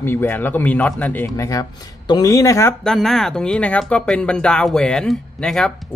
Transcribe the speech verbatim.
มีแหวนแล้วก็มีน็อตนั่นเองนะครับตรงนี้นะครับด้านหน้าตรงนี้นะครับก็เป็นบรรดาแหวนนะครับ